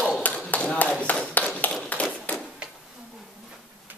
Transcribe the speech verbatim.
Nice.